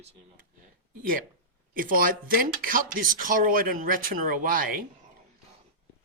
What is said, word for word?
Yeah. If I then cut this choroid and retina away,